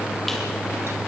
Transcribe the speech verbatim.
(no speech)